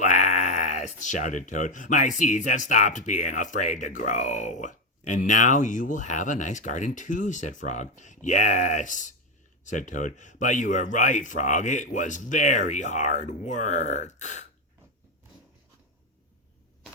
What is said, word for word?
last, shouted Toad. My seeds have stopped being afraid to grow. And now you will have a nice garden too, said Frog. Yes, said Toad. But you were right, Frog. It was very hard work.